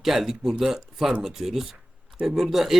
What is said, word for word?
Geldik burada farm atıyoruz. Ve burada